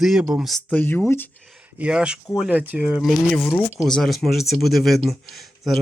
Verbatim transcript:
дибом стають і аж колять мені в руку. Зараз, може, це буде видно. Зараз